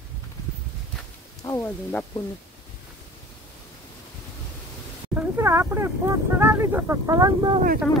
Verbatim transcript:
આવવા દે બાપુને. આપણે ફોન ચડાવી દો તો પલંગ બહુ હોય તમને